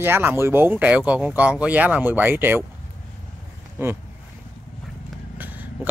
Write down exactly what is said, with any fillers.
giá là mười bốn triệu, còn con con có giá là mười bảy triệu. Ừ.